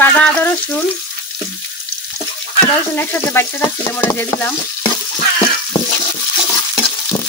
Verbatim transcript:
আদা আদা রসুন আদা রসুন একসাথে বাটতে রাখছিলাম, ওটা দিয়ে দিলাম।